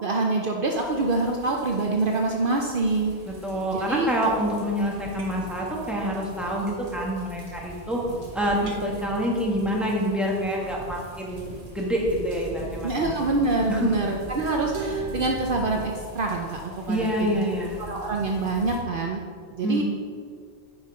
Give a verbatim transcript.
Gak hanya job desk, aku juga harus tahu pribadi mereka masing-masing. Betul, jadi, karena kayak untuk menyelesaikan masalah tuh kayak harus tahu gitu kan mereka itu uh, tipikalnya kayak gimana gitu biar kayak gak makin gede gitu ya ibaratnya mas. Eh, bener, bener, karena harus dengan kesabaran ekstra kan kak. Iya, iya, iya. Orang-orang yang banyak kan, jadi hmm.